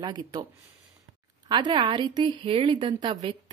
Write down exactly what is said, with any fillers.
ಆಗಿತ್ತು. ಆದ್ರೆ ಆ ರೀತಿ ಹೇಳಿದಂತ ವ್ಯಕ್ತಿ